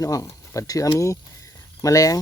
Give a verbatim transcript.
น้องปัดเทือมีแมลง